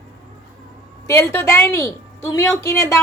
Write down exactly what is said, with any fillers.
তেল তো দেয়নি, তুমিও কিনে দাও।